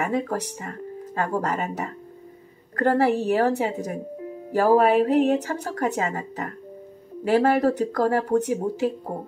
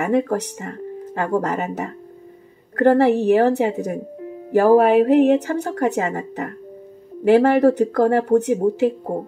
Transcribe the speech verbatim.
않을 것이다 라고 말한다. 그러나 이 예언자들은 여호와의 회의에 참석하지 않았다. 내 말도 듣거나 보지 못했고